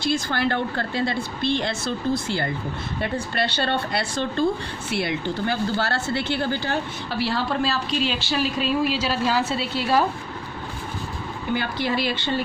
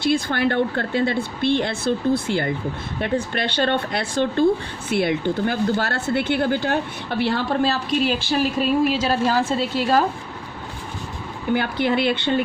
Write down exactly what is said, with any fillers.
चीज़ find out करते हैं, that is P S O two C L two, that is pressure of S O two C L two. तो मैं अब दोबारा से देखिएगा बेटा, अब यहाँ पर मैं आपकी रिएक्शन लिख रही हूँ, ये ज़रा ध्यान से देखिएगा, मैं आपकी यहाँ रिएक्शन